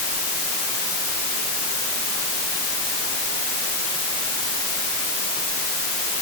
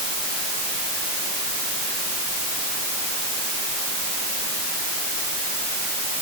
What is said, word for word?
(no speech)